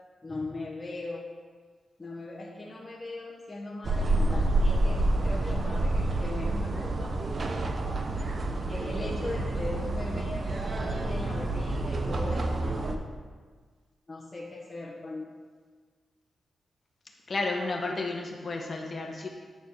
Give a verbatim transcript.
no me veo, no me veo, es que no me veo siendo madre, es que creo que lo más que tener que es el hecho de tener un bebé en la barriga y todo eso, no sé qué hacer con. Claro, es una parte que no se puede saltear. Sí.